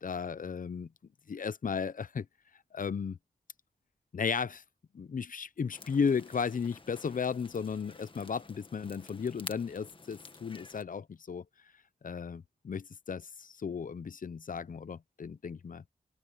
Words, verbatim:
da, ähm, die erst mal, ähm, na ja, mich im Spiel quasi nicht besser werden, sondern erst mal warten, bis man dann verliert und dann erst das tun, ist halt auch nicht so. Äh, möchtest das so 'n bisschen sagen, oder? Den denke ich mal.